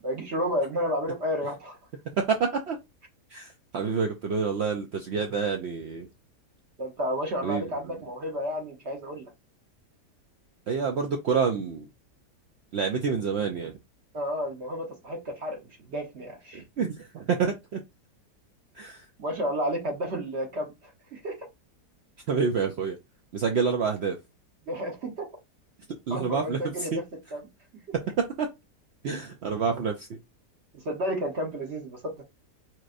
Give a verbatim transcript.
ما يجيش ربع اللي انا بعمله في اي رياضه. حبيبي يا كابتن رضا، والله التشجيع ده يعني. ده انت ما شاء الله عليك، حبيبي. عندك موهبه يعني مش عايز اقول لك. هي برضو الكرة م- لعبتي من زمان يعني. اه الموهبه تستحق الحرق مش الدفن يعني. ما شاء الله عليك، هداف الكامب. حبيبي يا اخويا، مسجل اربع اهداف. اكبر الاربعه في واحد سجل هداف نفسي. في الكامب. اربعه في نفسي. صدقني كان كامب لذيذ، اتبسطت.